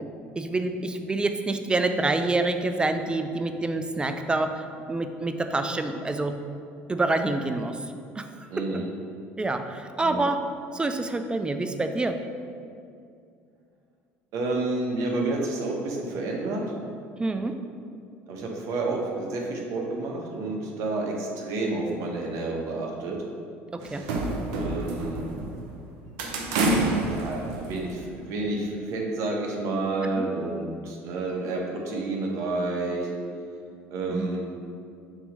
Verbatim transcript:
Ich will ich will jetzt nicht wie eine Dreijährige sein, die die mit dem Snack da mit mit der Tasche, also, überall hingehen muss. Ja, Mhm. aber so ist es halt bei mir. Wie ist es bei dir? Ähm, ja, bei mir hat sich's auch 'n bisschen verändert. Mhm. Aber ich habe vorher auch sehr viel Sport gemacht und da extrem auf meine Ernährung geachtet. Okay. Ähm ja, wenig wenig Fett, sage ich mal, Mhm. und, ne, eher proteinreich. Ähm